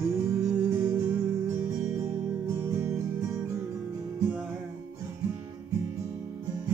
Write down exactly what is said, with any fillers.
(no speech)